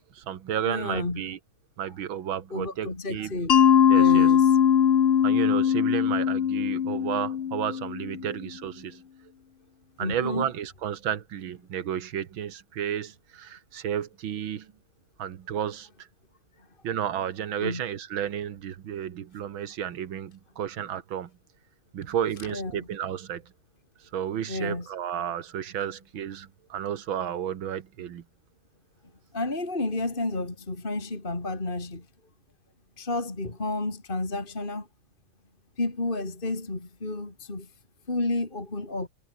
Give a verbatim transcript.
Some parents Yeah. might be might be overprotective. Overprotective. Yes, yes. Yes. And you know, sibling might argue over over some limited resources. And Mm-hmm. everyone is constantly negotiating space, safety, and trust. You know, our generation is learning di- uh, diplomacy and even caution at home before even Yeah. stepping outside. So we shape Yes. our social skills and also our worldwide early. And even in the extent of to friendship and partnership, trust becomes transactional. People hesitate to feel to fully open up.